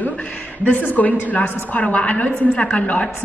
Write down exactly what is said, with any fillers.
This is going to last us quite a while. I know it seems like a lot